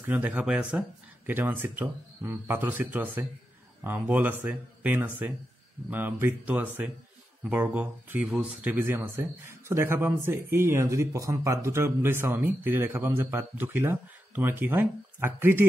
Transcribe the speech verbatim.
স্ক্ৰিনত দেখা পাই আছে কেইটামান চিত্ৰ পাতৰ চিত্ৰ আছে বল আছে পেন আছে বৃত্ত আছে বৰ্গ ত্ৰিভুজ ট্ৰেপিজিয়াম আছে সো দেখা পাম যে এই যদি প্ৰথম পাত দুটা লৈ চাও আমি তেতিয়া দেখা পাম যে পাত দুখিলা তোমাৰ কি হয় আকৃতি